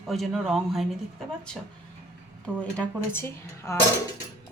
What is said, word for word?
ওই জন্য রং হয়নি, দেখতে পাচ্ছ। তো এটা করেছি। আর